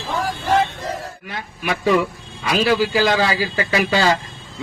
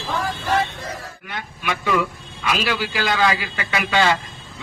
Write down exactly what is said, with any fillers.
ಮತ್ತು ಅಂಗವಿಕಲರಾಗಿರ್ತಕ್ಕಂಥ